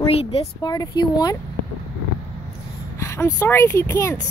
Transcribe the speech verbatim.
read this part if you want. I'm sorry if you can't